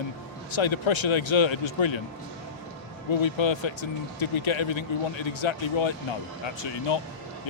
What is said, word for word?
And say the pressure they exerted was brilliant. Were we perfect and did we get everything we wanted exactly right? No, absolutely not.